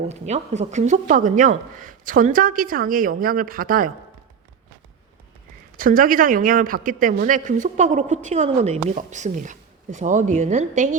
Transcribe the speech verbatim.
거거든요. 그래서 금속박은요, 전자기장의 영향을 받아요. 전자기장 영향을 받기 때문에 금속박으로 코팅하는 건 의미가 없습니다. 그래서 니은은 땡이